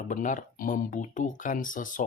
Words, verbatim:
benar membutuhkan sosok